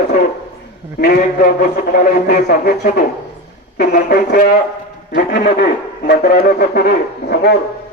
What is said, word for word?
मी एक गोष्ट तुम्हाला इथे सांगू इच्छितो की मुंबईच्या युपीमध्ये मंत्रालयाच्या पुढे समोर